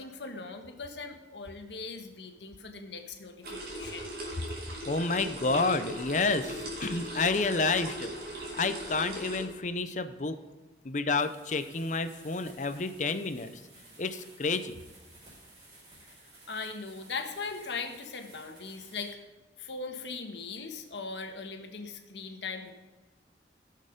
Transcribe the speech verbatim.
for long because I'm always waiting for the next notification. Oh my god, yes. I realized I can't even finish a book without checking my phone every ten minutes. It's crazy. I know. That's why I'm trying to set boundaries like phone free meals or uh, limiting screen time.